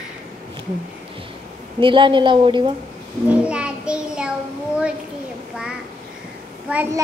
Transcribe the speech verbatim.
नीला नीला OD वा नीला नीला OD वा